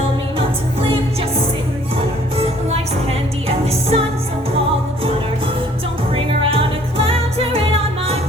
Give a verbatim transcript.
Tell me not to live, just sit here. Life's candy and the sun's so long apart. Don't bring around a cloud to rain on my